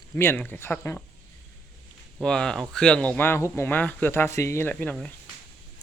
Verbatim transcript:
เมียนคักเนาะว่าเอาเครื่องออกมาฮุบออกมาเพื่อทาสีแหละพี่น้องเอ้ย